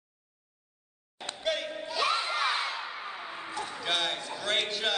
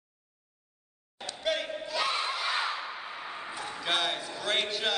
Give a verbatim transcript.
Ready? Guys, great job.